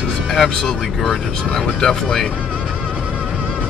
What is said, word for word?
It's absolutely gorgeous, and I would definitely